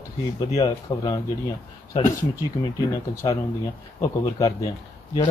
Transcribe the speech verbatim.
ही वधिया खबरां जिहड़ियां साडी समुची कम्यूनिटी नाल कंसर्न होंदियां ओह कवर करदे हैं।